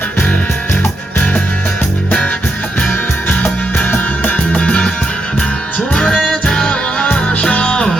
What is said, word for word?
চলে যাওয়া সব